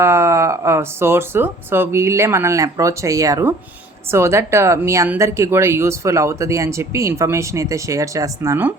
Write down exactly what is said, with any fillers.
Source. So వీళ్ళే మనల్ని approach అయ్యారు. సో దట్ మీ అందరికీ కూడా యూస్ఫుల్ అవుతుంది అని చెప్పి ఇన్ఫర్మేషన్ అయితే షేర్ చేస్తున్నాను.